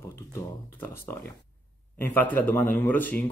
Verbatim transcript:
tutto, tutta la storia. E infatti la domanda numero cinque